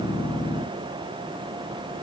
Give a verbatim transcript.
(no speech)